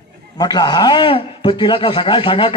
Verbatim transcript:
म्हटलं हा पण तिला कसं काय सांगा